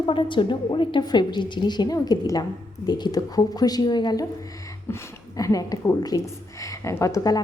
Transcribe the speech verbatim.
করার জন্য ওর একটা ফেভারিট জিনিস এনে ওকে দিলাম। দেখে তো খুব খুশি হয়ে গেল, মানে একটা কোল্ড ড্রিঙ্কস। গতকাল